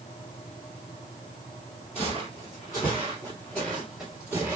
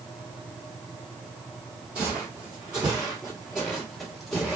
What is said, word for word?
(no speech)